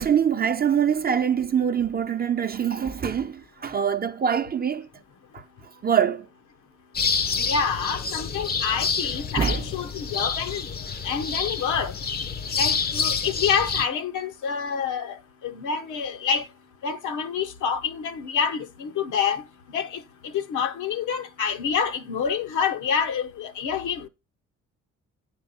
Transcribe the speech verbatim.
Understanding why someone is silent is more important than rushing to fill uh, the quiet with word. Yeah, sometimes I feel silence shows love and and then words. Like uh, if we are silent, then uh, when uh, like when someone is talking, then we are listening to them. That it, it is not meaning then I, we are ignoring her. We are uh, yeah him.